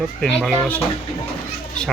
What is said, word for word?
প্রেম ভালোবাসা